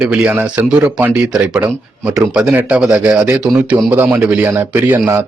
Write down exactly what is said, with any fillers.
வெளியான செந்தூர பாண்டி திரைப்படம் மற்றும் பதினெட்டாவதாக அதே தொண்ணூத்தி ஒன்பதாம் ஆண்டு வெளியான பெரிய அண்ணா